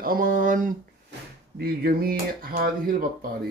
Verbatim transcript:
أمان لجميع هذه البطاريات.